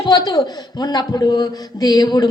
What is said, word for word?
పోతూ ఉన్నప్పుడు దేవుడు